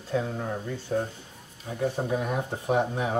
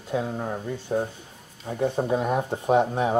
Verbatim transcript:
ten or recess. I guess I'm going to have to flatten that